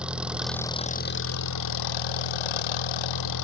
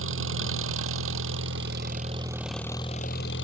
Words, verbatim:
(no speech)